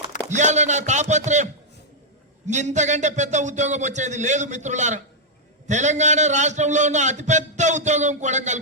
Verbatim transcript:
ఇవాళ నా తాపత్రయం ఇంతకంటే పెద్ద ఉద్యోగం వచ్చేది లేదు మిత్రులారా. తెలంగాణ రాష్ట్రంలో ఉన్న అతిపెద్ద ఉద్యోగం కొడంగల్